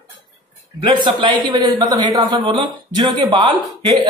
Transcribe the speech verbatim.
blood supply की वजह से, मतलब हेयर ट्रांसप्लांट बोल रहा हूं, जिन्हों के बाल